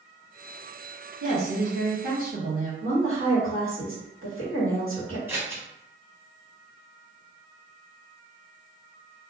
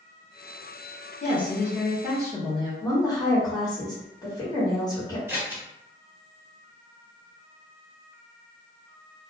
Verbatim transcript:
Yes, it is very fashionable now. Among the higher classes, the fingernails were kept